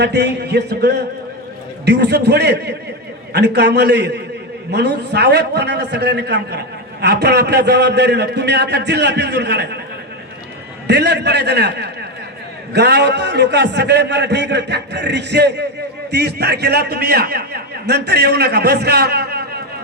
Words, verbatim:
हे सगळं दिवस थोडे आणि कामाला येत म्हणून सावधपणाने सगळ्यांनी काम करा. आपण आपल्या जबाबदारीनं तुम्ही आता जिल्हा पिंजून काढायचा, दिल्लत पडायचं नाही. गाव तालुका सगळे मराठी इकडे ट्रॅक्टर रिक्षे तीस तारखेला तुम्ही या, नंतर येऊ नका. बस का